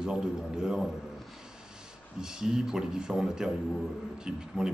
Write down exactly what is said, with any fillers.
Ordre de grandeur euh, ici pour les différents matériaux, euh, typiquement les